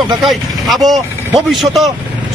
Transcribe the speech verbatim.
थाखाय अब भविष्यत